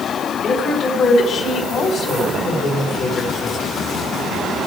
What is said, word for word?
It occurred to her that she also had a favorite food.